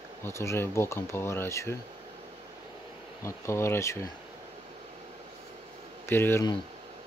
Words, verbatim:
Вот уже боком поворачиваю. Вот поворачиваю. Перевернул.